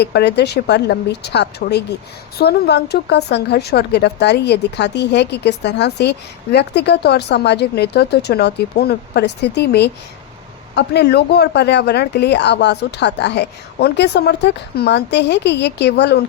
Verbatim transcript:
एक परिदृश्य पर लंबी छाप छोड़ेगी। सोनम वांगचुक का संघर्ष और गिरफ्तारी ये दिखाती है कि किस तरह से व्यक्तिगत और सामाजिक नेतृत्व चुनौतीपूर्ण परिस्थिति में अपने लोगों और पर्यावरण के लिए आवाज उठाता है। उनके समर्थक मानते हैं कि ये केवल उनके